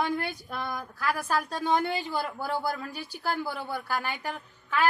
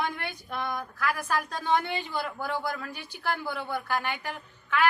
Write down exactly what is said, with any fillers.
non veg खात असाल तर नॉनव्हेज बरोबर म्हणजे चिकन बरोबर खा, नाहीतर काळा